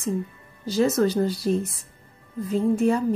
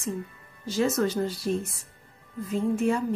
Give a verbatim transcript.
Sim, Jesus nos diz: vinde a mim.